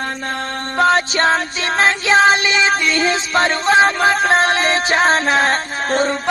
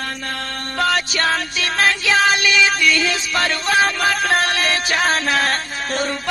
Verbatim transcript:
باچان تی نجالی دی ہس پروا مکرل چانا